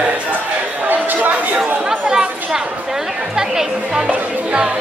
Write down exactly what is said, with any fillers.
Non te laat gaan. Lukt dat beter van dit dan?